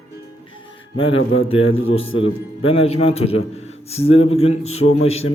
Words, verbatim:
Merhaba değerli dostlarım. Ben Ercüment Hoca. Sizlere bugün soğuma işlemi